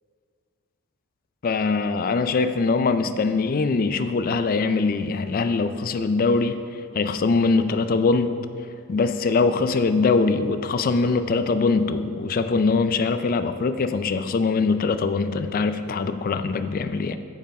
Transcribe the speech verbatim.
فانا شايف ان هم مستنيين يشوفوا الاهلي هيعمل ايه. يعني الاهلي لو خسر الدوري هيخصموا منه ثلاثة بونت، بس لو خسر الدوري واتخصم منه ثلاثة بونت وشافوا ان هو مش هيعرف يلعب افريقيا فمش هيخصموا منه ثلاثة بونت. انت عارف اتحاد الكوره عندك بيعمل ايه يعني.